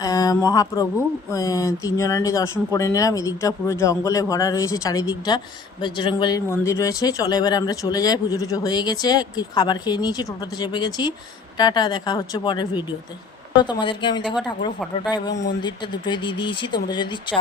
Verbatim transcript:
মহাপ্রভু তিনজনারই দর্শন করে নিলাম। এদিকটা পুরো জঙ্গলে ভরা রয়েছে, চারিদিকটা বজরংবলীর মন্দির রয়েছে। চলো এবার আমরা চলে যাই, পুজো টুজো হয়ে গেছে, খাবার খেয়ে নিয়েছি, টোটোতে চেপে গেছি। টাটা, দেখা হচ্ছে পরের ভিডিওতে। তোমাদেরকে আমি দেখো ঠাকুরের ফটোটা এবং মন্দিরটা দুটোই দিয়ে দিয়েছি। তোমরা যদি চাও